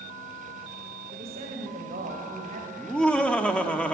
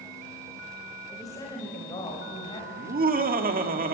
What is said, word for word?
Whoa.